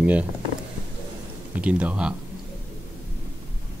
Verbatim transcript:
Nghe. Mình kín đầu hả?